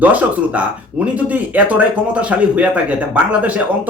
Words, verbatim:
দর্শক শ্রোতা, উনি যদি এতটাই ক্ষমতাশালী হয়ে থাকে, বাংলাদেশে অন্তত